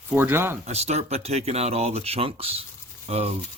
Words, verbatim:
For John. I start by taking out all the chunks of